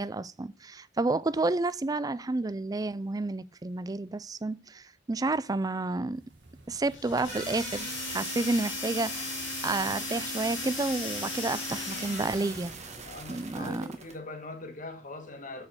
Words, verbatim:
اصلا. فكنت بقول لنفسي بقى لا الحمد لله، المهم انك في المجال. بس مش عارفة، ما سيبته بقى في الاخر. حسيت اني محتاجة ارتاح شوية كده، وبعد كده افتح مكان بقى ليا. اه ما- كده بقى ان هو ترجعي خلاص، انا